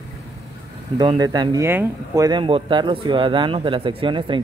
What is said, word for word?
donde también pueden votar los ciudadanos de las secciones treinta